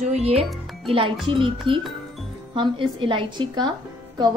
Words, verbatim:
जो ये इलायची ली थी, हम इस इलायची का